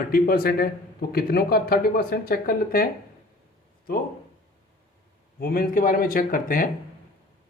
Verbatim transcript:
Thirty percent है, तो कितनों का थर्टी परसेंट चेक कर लेते हैं। तो वुमेन्स के बारे में चेक करते हैं।